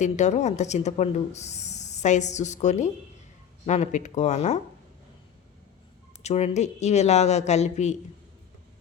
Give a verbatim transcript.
తింటారో అంత చింతపండు సైజ్ చూసుకొని నానబెట్టుకోవాలా. చూడండి ఇవిలాగా కలిపి